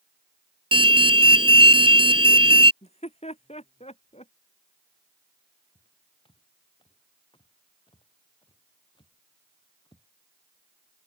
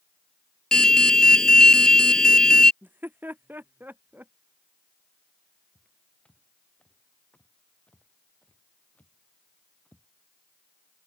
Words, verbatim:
(no speech)